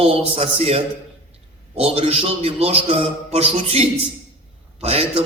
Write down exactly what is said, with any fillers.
сосед, он решил немножко пошутить, поэтому